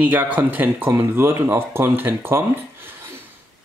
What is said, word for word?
weniger Content kommen wird und auch Content kommt.